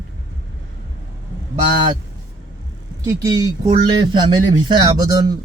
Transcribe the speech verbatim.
বা কি কি করলে ফ্যামিলি ভিসায় আবেদন